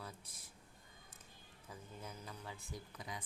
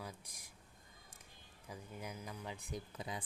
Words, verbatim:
তাদের number save করা